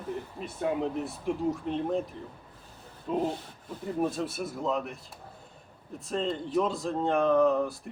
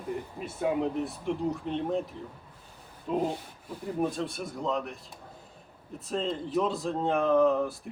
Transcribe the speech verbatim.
місцями десь до двох міліметрів, то потрібно це все згладити. І це йорзання